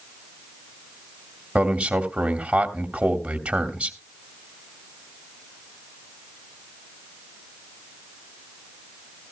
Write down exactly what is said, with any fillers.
Felt himself growing hot and cold by turns.